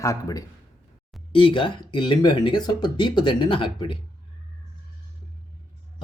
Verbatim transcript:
ಹಾಕಿಬಿಡಿ. ಈಗ ಈ ಲಿಂಬೆಹಣ್ಣಿಗೆ ಸ್ವಲ್ಪ ದೀಪದ ಎಣ್ಣೆನ ಹಾಕಿಬಿಡಿ.